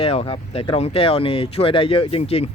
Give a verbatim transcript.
แก้วครับแต่กรองแก้วนี่ช่วยได้เยอะจริงๆ